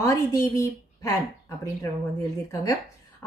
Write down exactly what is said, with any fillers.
ஆரிதேவி pan அப்படின்றவங்க வந்து எழுதியிருக்காங்க.